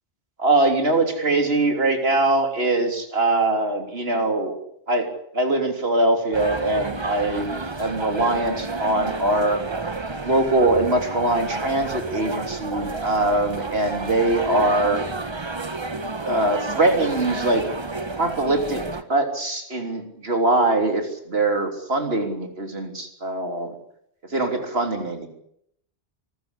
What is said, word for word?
Uh, you know what's crazy right now is, uh, you know, I I live in Philadelphia and I am reliant on our local and much maligned transit agency, um, and they are uh, threatening these like apocalyptic cuts in July if their funding isn't, uh, if they don't get the funding they need.